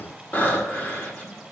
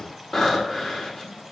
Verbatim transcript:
(no speech)